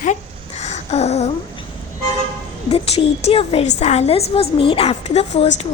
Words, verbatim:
that uh, the Treaty of Versailles was made after the First